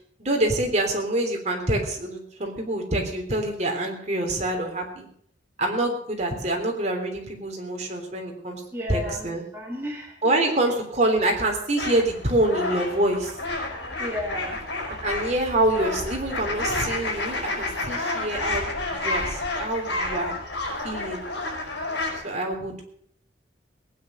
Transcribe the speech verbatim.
Though they say there are some ways you can text, some people will text you, tell if they're angry or sad or happy. I'm not good at it. I'm not good at reading people's emotions when it comes to Yeah, I texting. understand. But when it comes to calling, I can still hear the tone in your voice. Yeah. I can hear how you're s- even if I'm not seeing you, I can still hear how you are s- how you are feeling. So I would